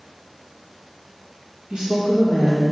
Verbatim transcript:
He spoke of a man